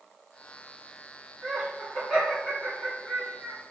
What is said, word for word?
(no speech)